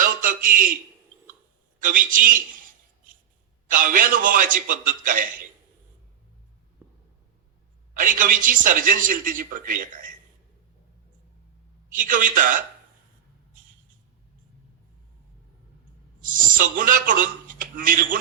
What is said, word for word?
होतं की कवीची काव्यानुभवाची पद्धत काय आहे आणि कवीची सर्जनशीलतेची प्रक्रिया काय आहे. ही कविता सगुणाकडून निर्गुण